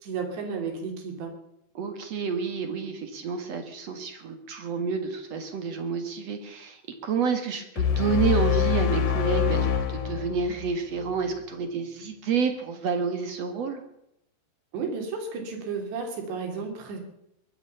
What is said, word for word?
Qu'ils apprennent avec l'équipe, hein. OK, oui, oui, effectivement, ça a du sens. Il faut toujours mieux, de toute façon, des gens motivés. Et comment est-ce que je peux donner envie à mes collègues, bah, du coup, de devenir référents? Est-ce que tu aurais des idées pour valoriser ce rôle? Oui, bien sûr, ce que tu peux faire, c'est par exemple pré